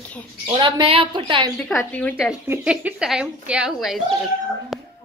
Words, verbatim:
और अब मैं आपको टाइम दिखाती हूँ, चलिए टाइम क्या हुआ इसमें।